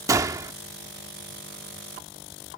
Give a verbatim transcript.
(no speech)